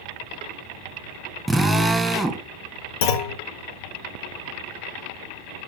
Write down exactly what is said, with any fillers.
(no speech)